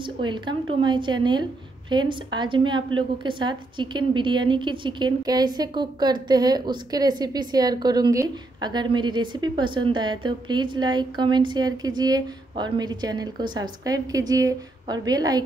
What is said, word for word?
Welcome to my channel friends. आज मैं आप लोगों के साथ चिकन बिरयानी की चिकन कैसे कुक करते हैं उसके रेसिपी शेयर करूंगी। अगर मेरी रेसिपी पसंद आया तो प्लीज़ लाइक कमेंट शेयर कीजिए और मेरी चैनल को सब्सक्राइब कीजिए और बेल आइकन